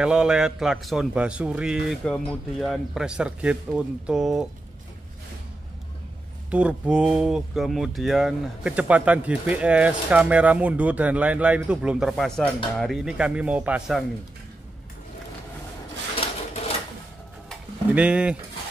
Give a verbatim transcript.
telolet, klakson basuri, kemudian pressure gate untuk turbo, kemudian kecepatan G P S, kamera mundur dan lain-lain itu belum terpasang. Nah, hari ini kami mau pasang nih. Ini